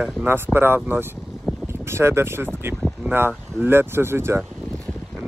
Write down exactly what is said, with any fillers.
na sprawność i przede wszystkim na lepsze życie.